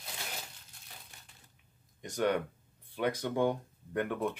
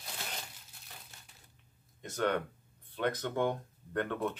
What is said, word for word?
It's a flexible, bendable